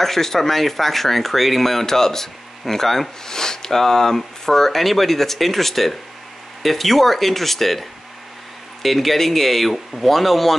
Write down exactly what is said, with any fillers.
actually start manufacturing and creating my own tubs. Okay, um, for anybody that's interested, if you are interested in getting a one-on-one